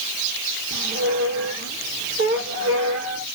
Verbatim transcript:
(no speech)